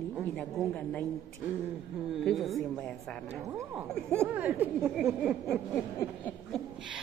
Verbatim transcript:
mm-hmm. inagonga ninety. Mm-hmm. Kwa hivyo si mbaya sana. Oh, good.